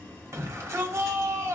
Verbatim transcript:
Come on!